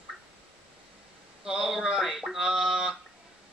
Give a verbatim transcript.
Alright, uh...